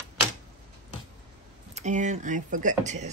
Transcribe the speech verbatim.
And I forgot to